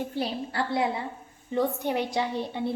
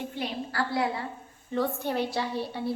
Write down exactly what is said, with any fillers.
flame आपल्याला लोच ठेवायची आहे आणि